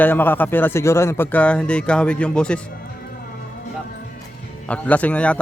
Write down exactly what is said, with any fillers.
Kaya makakapira siguro pagka hindi kahawig yung boses. At lasing na yata.